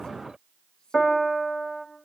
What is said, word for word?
(no speech)